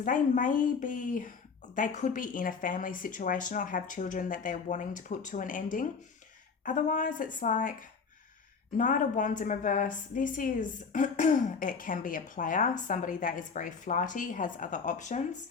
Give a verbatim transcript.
They may be, they could be in a family situation or have children that they're wanting to put to an ending. Otherwise, it's like Knight of Wands in reverse. This is, it can be a player, somebody that is very flighty, has other options.